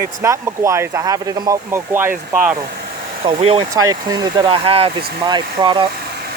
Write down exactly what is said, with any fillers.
It's not Meguiar's. I have it in a Meguiar's bottle. The wheel and tire cleaner that I have is my product.